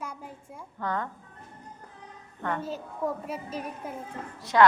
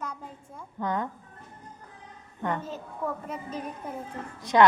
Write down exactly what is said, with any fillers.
दाबायचं. हा हा हे कोपऱ्यात डिलीट करायचं.